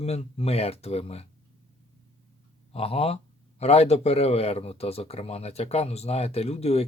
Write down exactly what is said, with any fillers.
мертвими. Ага. Райдо перевернуто, зокрема, натяка. Ну, знаєте, люди,